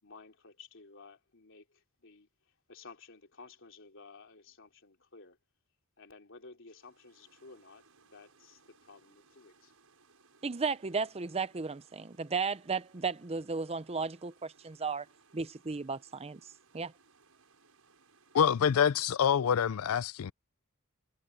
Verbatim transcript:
Mindcrunch to uh, make the assumption, the consequence of uh, assumption clear. And then whether the assumption is true or not, that's the problem with physics. Exactly. That's what exactly what I'm saying. That that that that those, those ontological questions are basically about science. Yeah. Well, but that's all what I'm asking.